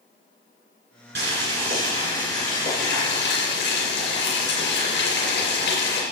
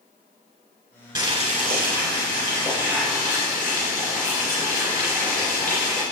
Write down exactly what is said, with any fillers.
(no speech)